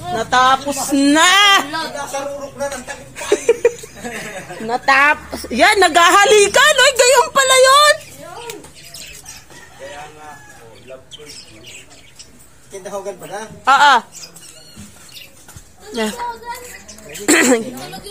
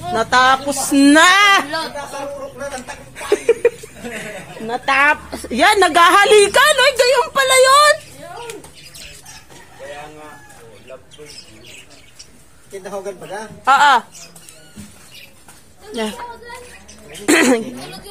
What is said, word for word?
Natapos na! Natapos. Yan, naghahalikan. Ay, gayon pala yun. Kindahogan pa na? Oo.